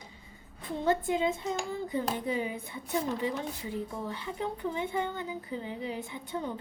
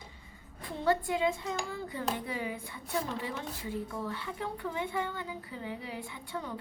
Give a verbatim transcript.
본거지를 사용한 금액을 사천오백 원 줄이고 학용품을 사용하는 금액을 사천오백 원